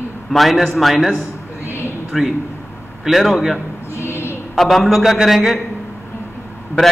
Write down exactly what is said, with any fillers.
Minus minus three. Clear हो गया? अब हम लोग क्या करेंगे,